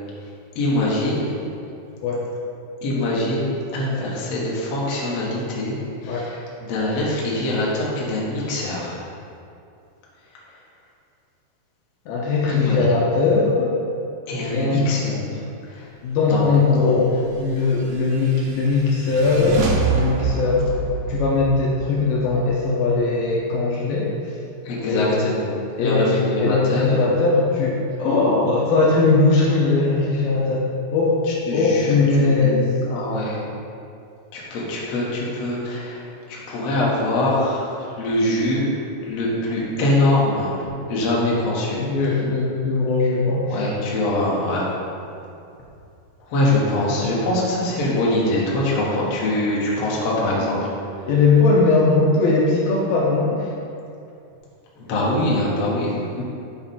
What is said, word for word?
Imagine, Ouais, imagine inverser les fonctionnalités ouais. d'un réfrigérateur et d'un mixeur. Un Imagine. réfrigérateur Et un et un mixeur. mixeur. Donc, Donc, en gros, le, le, mi- le mixeur, le mixeur, tu vas mettre tes trucs dedans et ça va les congeler. exactement. Et, et, Le le, et le réfrigérateur, réfrigérateur, tu... Oh, ça va être une boucherie, le réfrigérateur. Oh, je te oh, jure, tu, punaise. ah ouais, tu peux, tu peux, tu peux, tu pourrais avoir le jus le plus énorme jamais conçu. Le, le plus gros jus, quoi. Ouais, tu auras, ouais. Ouais, je pense. Je pense que ça, c'est une bonne idée. Toi, tu en, pen- tu, tu penses quoi, par exemple? Elle est bonne, mais en même temps, elle est psychopathe, non? Bah oui, hein, bah oui.